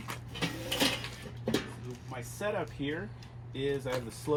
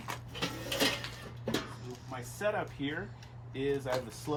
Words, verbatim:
My setup here is I have the slow